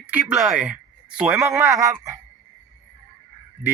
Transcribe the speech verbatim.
กิ๊บเลยสวยมากๆครับ